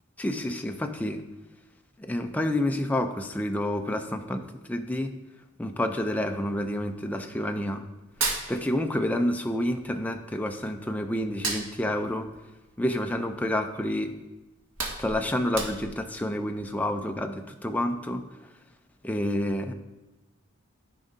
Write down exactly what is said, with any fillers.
Sì, sì, sì, infatti eh, un paio di mesi fa ho costruito quella stampante in tre D, un poggia-telefono praticamente da scrivania, perché comunque vedendo su internet costano intorno ai quindici venti euro, invece facendo un po' i calcoli, tralasciando la progettazione, quindi su AutoCAD e tutto quanto, e